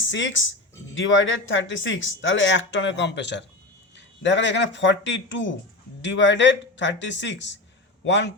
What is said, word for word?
Six divided thirty six, তাহলে এক টনের কম্প্রেসার। দেখা এখানে forty two divided thirty six, one